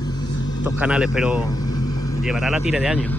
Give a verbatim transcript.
estos canales, pero llevará la tira de años.